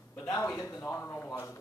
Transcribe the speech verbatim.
But now we hit the non-normalizable